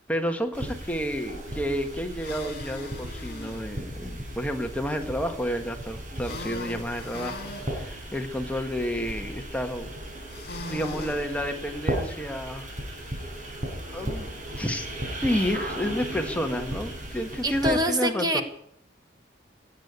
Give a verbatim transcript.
Pero son cosas que, que, que han llegado ya de por sí, ¿no? Eh, por ejemplo, temas del trabajo, ya estar, estar recibiendo llamadas de trabajo, el control de estar, digamos, la de la dependencia. um, Sí, es, es de personas, ¿no? Ti- ti- Y Tienes, todo es tienes de razón. que